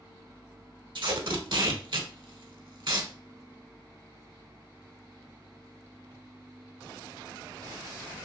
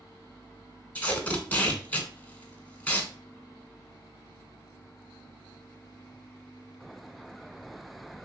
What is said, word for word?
(no speech)